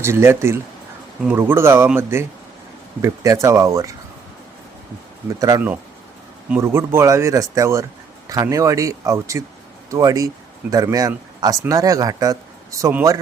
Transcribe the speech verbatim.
जिल्ह्यातील मुरगुड गावामध्ये बिबट्याचा वावर। मित्रांनो, मुरगुड बोळावी रस्त्यावर ठाणेवाडी औचित्यवाडी दरम्यान असणाऱ्या घाटात सोमवार